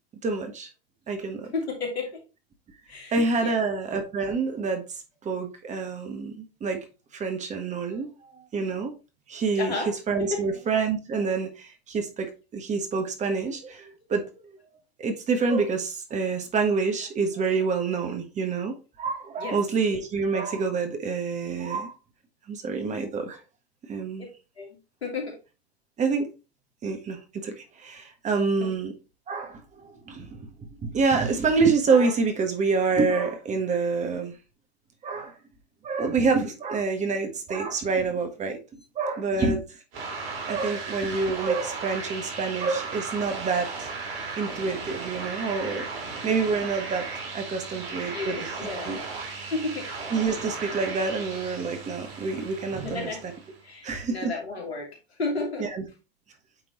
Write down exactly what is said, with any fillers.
too much. I cannot. I had Yeah. a, a friend that spoke um, like French and all, you know. He Uh-huh. his parents were French, and then he spoke he spoke Spanish, but it's different because uh, Spanglish is very well known, you know. Yes. Mostly here in Mexico, that uh, I'm sorry, my dog. Um, Okay. I think eh, no, it's okay. Um, yeah, Spanglish is so easy because we are in the well, we have uh, United States right above, right? But Yes. I think when you mix French and Spanish, it's not that intuitive, you know, or maybe we're not that accustomed to it. But he, Yeah. he used to speak like that, and we were like, no, we, we cannot understand. No, that won't work. Yeah.